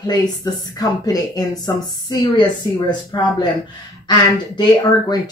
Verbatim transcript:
place this company in some serious, serious problem, and they are going